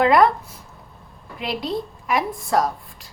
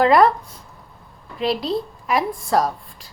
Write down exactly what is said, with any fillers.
করা, ready and served.